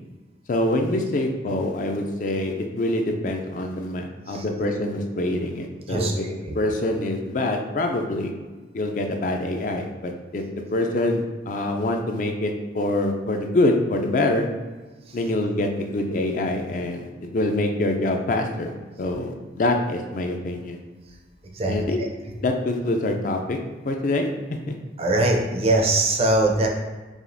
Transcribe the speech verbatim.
So when we say "oh," I would say it really depends on the ma- of the person who's creating it. So if the Yes. person is bad, probably you'll get a bad A I. But if the person uh, want to make it for for the good, for the better, then you'll get a good A I, and it will make your job faster. So that is my opinion, and it, Exactly. that concludes our topic for today. All right. Yes. So that